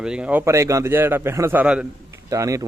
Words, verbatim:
ਉਹ ਪਰੇ ਗੰਦ ਜਿਹਾ ਜਿਹੜਾ ਪਿਆ ਸਾਰਾ ਟਾਹਣੀਆਂ